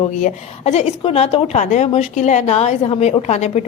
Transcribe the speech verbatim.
हो गई है। अच्छा, इसको ना तो उठाने में मुश्किल है, ना इसे हमें उठाने पे